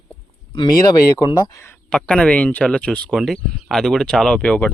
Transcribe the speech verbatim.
మీద వేయకుండా పక్కన వేయించాలో చూసుకోండి, అది కూడా చాలా ఉపయోగపడుతుంది.